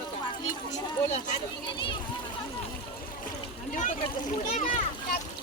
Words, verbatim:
बोला